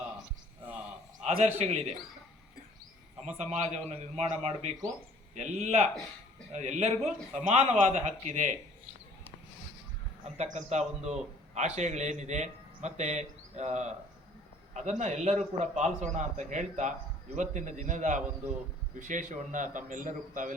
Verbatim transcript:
ಆದರ್ಶಗಳಿದೆ. ಸಮ ಸಮಾಜವನ್ನು ನಿರ್ಮಾಣ ಮಾಡಬೇಕು, ಎಲ್ಲ ಎಲ್ಲರಿಗೂ ಸಮಾನವಾದ ಹಕ್ಕಿದೆ ಅಂತಕ್ಕಂಥ ಒಂದು ಆಶಯಗಳೇನಿದೆ, ಮತ್ತು ಅದನ್ನು ಎಲ್ಲರೂ ಕೂಡ ಪಾಲಿಸೋಣ ಅಂತ ಹೇಳ್ತಾ ಇವತ್ತಿನ ದಿನದ ಒಂದು ವಿಶೇಷವನ್ನು ತಮ್ಮೆಲ್ಲರೂ ತಾವೆಲ್ಲ